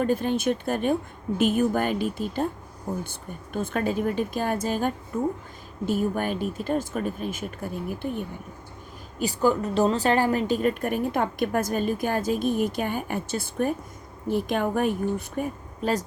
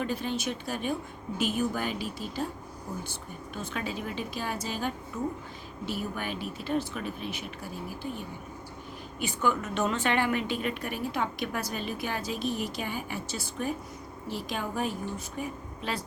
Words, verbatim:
differentiate कर रहे हो D you by D theta whole square, तो उसका डेरिवेटिव क्या आ जाएगा to D you by D theta, उसको डिफरेंशिएट करेंगे तो ये वैल्यू, इसको दोनों साइड हम इंटीग्रेट करेंगे तो आपके पास वैल्यू क्या आ जाएगी, ये क्या है एच स्क्वायर, ये क्या होगा यू स्क्वायर प्लस